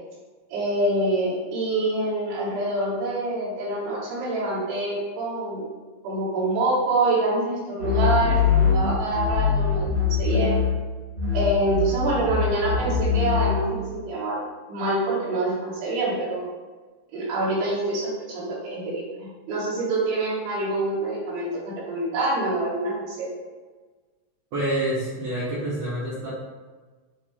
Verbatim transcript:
Eh, y en alrededor de de la noche me levanté con como con moco y ganas de estornudar, estornudaba cada rato, no descansé bien. Eh, entonces, bueno, en la mañana pensé que además me sentía mal mal porque no descansé bien, pero, mm, ahorita ya estoy sospechando que es gripe. No sé si tú tienes algún medicamento que recomendarme o alguna receta. Pues, mira que precisamente está